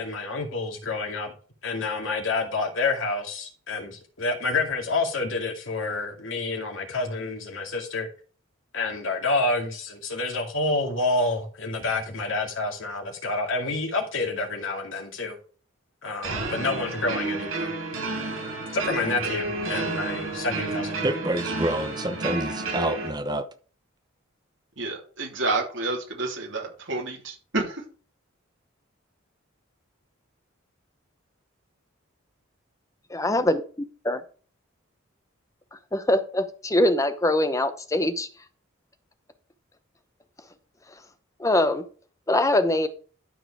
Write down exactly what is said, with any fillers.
and my uncles growing up, and now my dad bought their house, and that my grandparents also did it for me and all my cousins and my sister and our dogs. And so there's a whole wall in the back of my dad's house now that's got, and we update it every now and then too. Um, but no one's growing anymore. Except for my nephew and my second cousin. Everybody's growing. Sometimes it's out, not up. Yeah, exactly. I was going to say that, Tony. I have a you're in that growing out stage. Um, but I have a neighbor